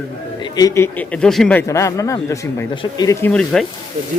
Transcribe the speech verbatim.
জসিম ভাই তো না আপনার নাম? জসিম ভাই। দর্শক এটা কি মরিচ ভাই?